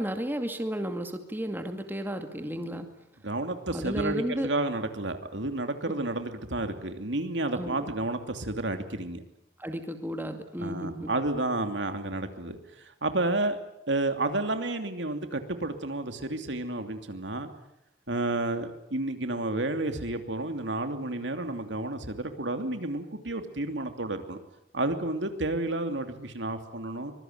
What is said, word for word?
நிறைய விஷயங்கள் நம்மள சுத்தியே நடந்துட்டே தான் இருக்கு இல்லைங்களா? கவனத்த அதுல இருந்து சிதறடிக்கிறதுக்காக நடக்கல. அது நடக்கிறது நடந்துக்கிட்டு தான் இருக்கு. நீங்க அத ஆமா. பார்த்து கவனத்த சிதற அடிக்கிறீங்க. அடிக்கக்கூடாது. ஆ ம்ஹ்ஹ்ம். அதுதான் ம அங்க நடக்குது. அப்ப அ அதெல்லாமே நீங்க வந்து கட்டுப்படுத்தணும், அத சரி செய்யணும் அப்படின்னு சொன்னா, அ இன்னைக்கு நம்ம வேலைய செய்ய போறோம். இந்த நாலு மணி நேரம் நம்ம கவனம் சிதறக்கூடாதுன்னு நீங்க முன்கூட்டியே ஒரு தீர்மானத்தோட இருக்கணும். அதுக்கு வந்து தேவையில்லாத நோட்டிஃபிகேஷன் ஆஃப் பண்ணணும்.